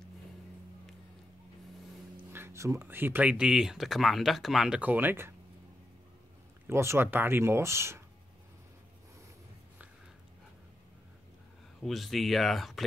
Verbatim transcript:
So he played the, the Commander, Commander Koenig. You also had Barry Morse, who was the uh,